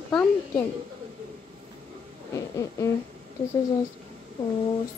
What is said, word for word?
pumpkin. Mm-mm-mm. This is a horse.